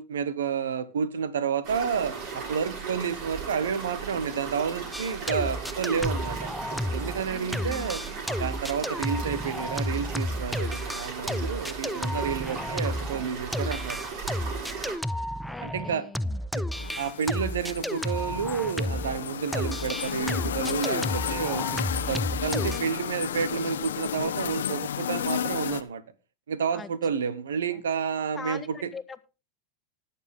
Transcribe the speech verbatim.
మీద గా కూర్చున్న తర్వాత అప్పటి వరకు ఫోటోలు తీసిన వరకు అవే మాత్రమే ఉన్నాయి. దాని తర్వాత నుంచి ఇంకా ఫోటోలు లేవనమాట. ఎందుకని అడిగితే దాని తర్వాత రీల్స్ అయిపోయినాయి కదా! రీల్స్ తీసుకురావాలి. ఉన్న రీల్ బట్టి ఆ ఫోటోలు తీసుకొని అన్నారు. అంటే ఇంకా ఆ పెళ్ళిలో జరిగిన ఫోటోలు దాని ముందు నలుగు పెడతారు. ఈ ఫోటోలు లేకపోతే తర్వాత పెళ్లి మీద పీటల మీద కూర్చున్న తర్వాత రెండు ఫోటోలు మాత్రమే ఉందనమాట. ఇంక తర్వాత అచ్చా! ఫోటోలు లేవు. మళ్ళీ ఇంకా మేము తాళి పుట్టి కట్టేటప్